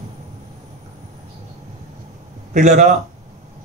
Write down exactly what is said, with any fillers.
పిల్లరా,